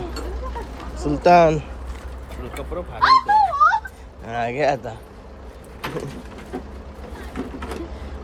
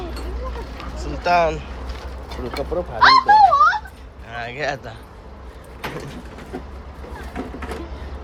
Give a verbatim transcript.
सुलतान कपडे फाडून हा घे आता